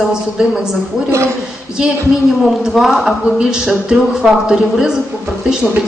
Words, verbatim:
судинних захворювань є як мінімум два або більше трьох факторів ризику практично